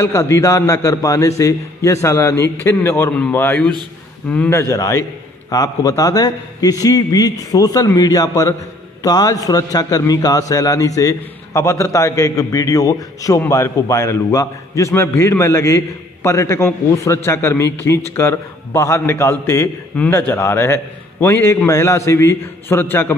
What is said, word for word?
का दीदार न कर पाने से यह सैलानी खिन्न और मायूस नजर आए। आपको बता दें कि इसी बीच सोशल मीडिया पर ताज सुरक्षाकर्मी का सैलानी से अभद्रता का एक वीडियो सोमवार को वायरल हुआ, जिसमें भीड़ में लगे पर्यटकों को सुरक्षाकर्मी खींचकर बाहर निकालते नजर आ रहे हैं। वहीं एक महिला से भी सुरक्षा